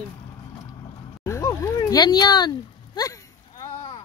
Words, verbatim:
Yan yan.